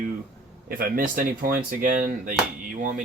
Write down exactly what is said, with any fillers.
If I missed any points again that you, you want me